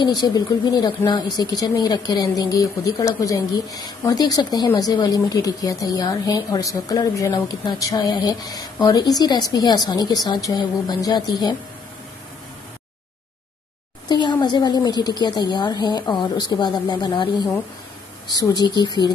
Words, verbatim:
नीचे बिल्कुल भी नहीं रखना, इसे किचन में ही रख के रहने देंगे, ये खुद ही कड़क हो जाएंगी। और देख सकते हैं मज़े वाली मीठी टिक्कियाँ तैयार हैं और इसका कलर भी जो है ना वो कितना अच्छा आया है और इसी रेसिपी है, आसानी के साथ जो है वो बन जाती है। तो यहाँ मज़े वाली मीठी टिक्कियाँ तैयार हैं और उसके बाद अब मैं बना रही हूँ सूजी की खीर।